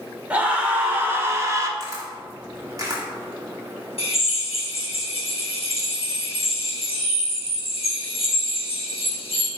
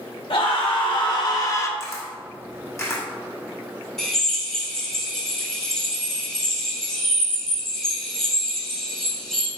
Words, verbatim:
(no speech)